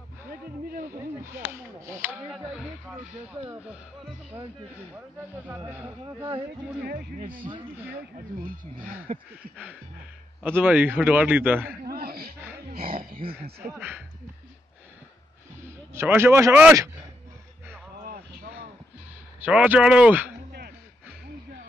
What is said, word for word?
अझ भाइ डरली त शाबाश शाबाश शाबाश शाबाश